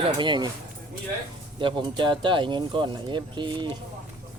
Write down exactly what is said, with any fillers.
เราไปไงนี่เดี๋ยวผมจะจ่ายเงินก่อนนะเอฟซี